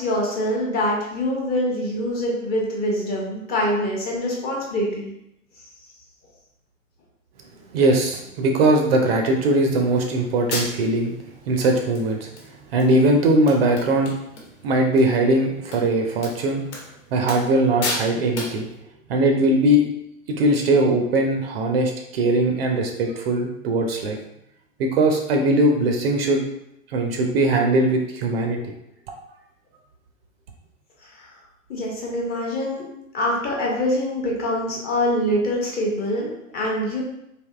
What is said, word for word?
yourself that you will use it with wisdom, kindness, and responsibility. Yes, because the gratitude is the most important feeling in such moments. And even though my background might be hiding for a fortune, my heart will not hide anything. And it will be it will stay open, honest, caring and respectful towards life. Because I believe blessing should I mean should be handled with humanity. Yes, and imagine after everything becomes a little stable and you